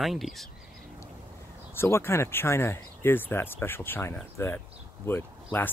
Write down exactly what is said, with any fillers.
nineties. So what kind of china is that special china that would last